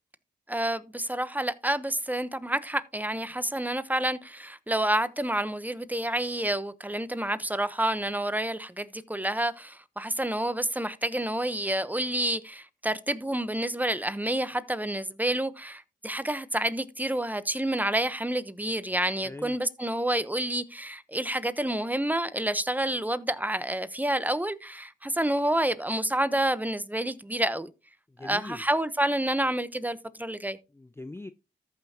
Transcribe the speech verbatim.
آآ بصراحة لأ، بس أنت معاك حق، يعني حاسة إن أنا فعلًا لو قعدت مع المدير بتاعي واتكلمت معاه بصراحة إن أنا ورايا الحاجات دي كلها، وحاسة إن هو بس محتاج إن هو يقول لي ترتيبهم بالنسبة للأهمية حتى بالنسبة له، دي حاجة هتساعدني كتير وهتشيل من عليَّ حمل كبير، يعني يكون أوكي. بس إن هو يقول لي إيه الحاجات المهمة اللي أشتغل وأبدأ ع فيها الأول، حاسة إن هو هيبقى مساعدة بالنسبة لي كبيرة أوي. آآ جميل. هاحاول فعلًا إن أنا أعمل كده الفترة اللي جاية. جميل.